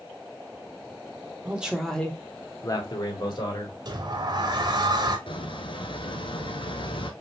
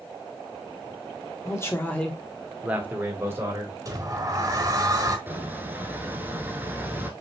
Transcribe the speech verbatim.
I'll try, laughed the Rainbow's daughter.